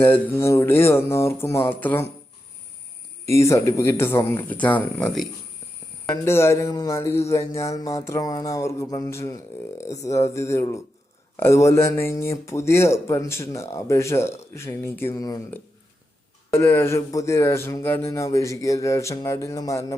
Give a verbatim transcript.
നിന്ന് വെളിയിൽ വന്നവർക്ക് മാത്രം ഈ സർട്ടിഫിക്കറ്റ് സമർപ്പിച്ചാൽ മതി. രണ്ട് കാര്യങ്ങൾ നൽകി കഴിഞ്ഞാൽ മാത്രമാണ് അവർക്ക് പെൻഷൻ സാധ്യതയുള്ളൂ. അതുപോലെ തന്നെ ഇനി പുതിയ പെൻഷൻ അപേക്ഷ ക്ഷണിക്കുന്നുണ്ട്. പുതിയ റേഷൻ കാർഡിന് അപേക്ഷിക്കുക. റേഷൻ കാർഡിന് മരണം